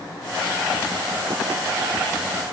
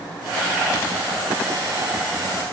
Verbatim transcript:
(no speech)